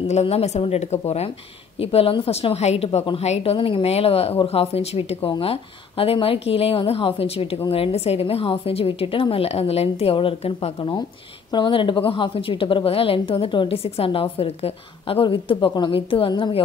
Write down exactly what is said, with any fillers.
இதில் தான் மெஷர்மெண்ட் எடுக்க போகிறேன். இப்போ இதில் வந்து ஃபஸ்ட் நம்ம ஹைட்டு பார்க்கணும். ஹைட் வந்து நீங்கள் மேலே ஒரு ஹாஃப் இன்ச் விட்டுக்கோங்க, அதே மாதிரி கீழேயும் வந்து ஹாஃப் இன்ச் விட்டுக்கோங்க. ரெண்டு சைடுமே ஹாஃப் இன்ச் விட்டுட்டு நம்ம அந்த லென்த்து எவ்வளோ இருக்குன்னு பார்க்கணும். இப்போ நம்ம வந்து ரெண்டு பக்கம் ஹாஃப் இன்ச் விட்ட பிறகு பார்த்தீங்கன்னா லென்த் வந்து டுவெண்ட்டி சிக்ஸ் அண்ட் ஆஃப் இருக்குது. ஆக ஒரு வித்து பார்க்கணும். வித்து வந்து நமக்கு